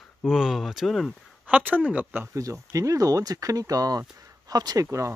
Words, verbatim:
우와, 저는 합쳤는갑다. 그죠? 비닐도 원체 크니까 합체했구나.